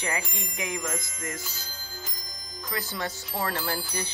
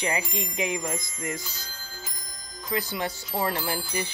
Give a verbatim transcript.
Jackie gave us this Christmas ornament this